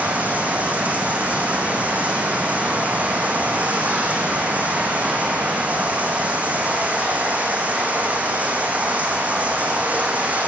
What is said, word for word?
(no speech)